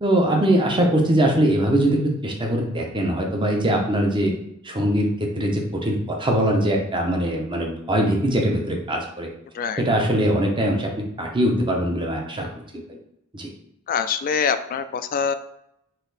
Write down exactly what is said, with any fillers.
তো আমি আশা করছি যে আসলে এভাবে যদি একটু চেষ্টা করে দেখেন হয়তোবা এই যে আপনার যে সঙ্গীত ক্ষেত্রে যে কঠিন কথা বলার যে একটা মানে, মানে ভয় ভীতি যেটা ভেতরে কাজ করে, রাইট। সেটা আসলে অনেকটাই অংশে আপনি কাটিয়ে উঠতে পারবেন বলে আমি আশা করছি ভাই। জি। না আসলে আপনার কথা